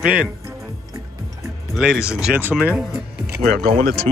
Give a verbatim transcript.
In. Ladies and gentlemen, we are going to